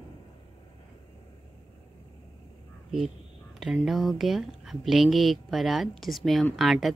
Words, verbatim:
ये ठंडा हो गया। अब लेंगे एक परात जिसमें हम आटा